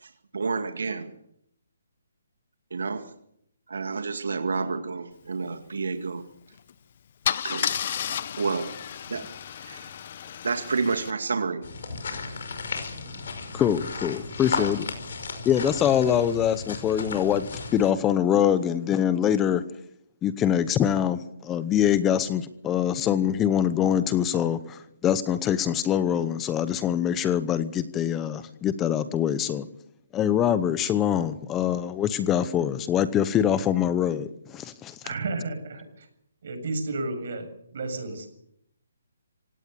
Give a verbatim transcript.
born again, you know? And I'll just let Robert go and uh, B A go. Well, that, that's pretty much my summary. Cool, cool. Appreciate it. Yeah, that's all I was asking for, you know, wipe it off on the rug, and then later you can expound. Uh, B A got some uh, something he want to go into, so that's going to take some slow rolling. So I just want to make sure everybody get they uh, get that out the way. So, hey, Robert, shalom. Uh, what you got for us? Wipe your feet off on my rug. Yeah, peace to the room. Yeah, blessings.